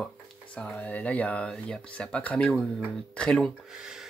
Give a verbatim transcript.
Ça, là, y a, y a, ça n'a pas cramé euh, très long.